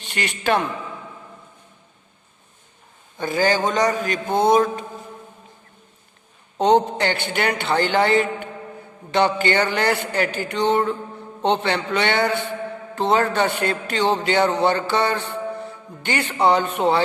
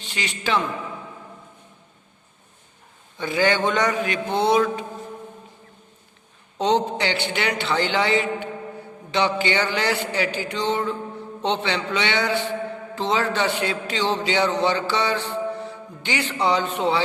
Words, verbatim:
System regular report of accident highlight the careless attitude of employers towards the safety of their workers. This also